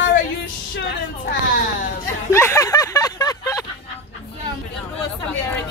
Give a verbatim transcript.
Sarah, you shouldn't have.